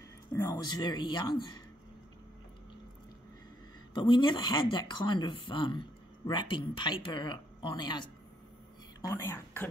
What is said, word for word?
when I was very young. But we never had that kind of um, wrapping paper on our on our